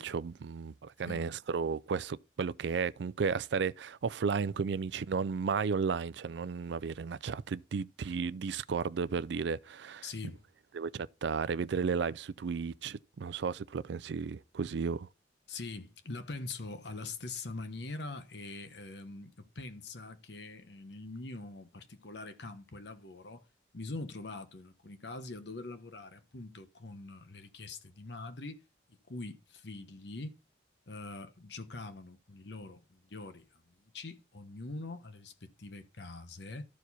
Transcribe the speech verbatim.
calcio, mh, pallacanestro, questo quello che è, comunque a stare offline con i miei amici, non mai online, cioè non avere una chat di, di Discord per dire Sì. devo chattare, vedere le live su Twitch, non so se tu la pensi così o... Sì, la penso alla stessa maniera e ehm, pensa che eh, nel mio particolare campo e lavoro mi sono trovato in alcuni casi a dover lavorare appunto con le richieste di madri i cui figli eh, giocavano con i loro migliori amici, ognuno alle rispettive case